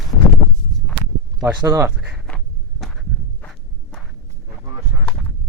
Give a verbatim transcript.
Başladım artık.